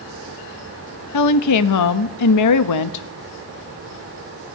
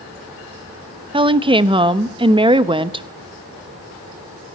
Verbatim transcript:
Helen came home, and Mary went.